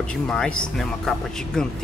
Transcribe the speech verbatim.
demais, né? Uma capa gigantesca.